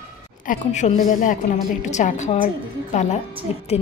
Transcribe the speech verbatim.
এখন সন্ধ্যাবেলা, এখন আমাদের একটু চা খাওয়ার পালা। দীপ্তি